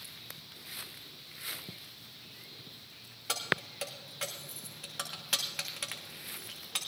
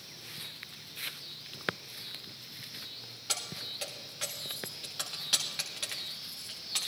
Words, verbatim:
(no speech)